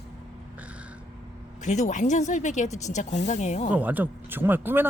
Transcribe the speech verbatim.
그래도 완전 설백이어도 진짜 건강해요. 그럼 완전 정말 꿈에 나